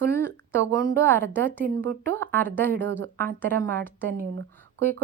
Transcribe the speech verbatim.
Full ತೊಗೊಂಡು ಅರ್ಧ ತಿಂದ್ಬಿಟ್ಟು ಅರ್ಧ ಇಡೋದು ಆ ಥರ ಮಾಡ್ತಾನೆ ಇವನು. ಕುಯ್ಕೊಂಡು